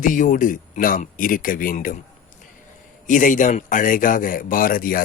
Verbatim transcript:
உறுதியோடு நாம் இருக்க வேண்டும். இதைதான் அழகாக பாரதியார்